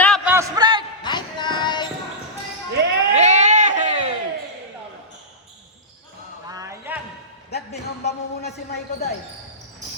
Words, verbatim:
Fast break! Nice time! Yay! Ayan! Dad, binomba mo muna si Maiko, Day.